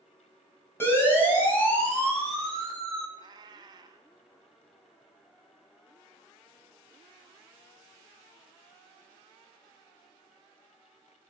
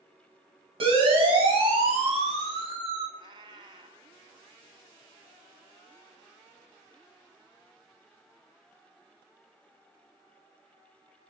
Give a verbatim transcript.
(no speech)